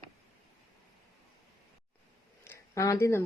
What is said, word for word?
ആദ്യം